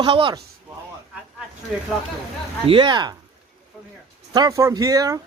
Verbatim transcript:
hours. Two hours. At, at three o'clock. Yeah. From here. Start from here